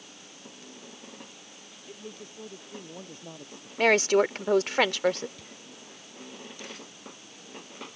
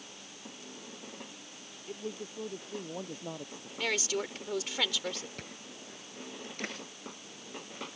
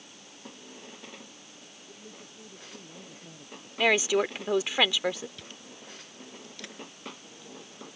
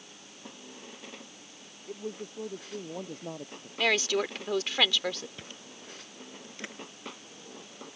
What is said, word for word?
It was the sort of thing one does not expect. Mary Stuart composed French verses.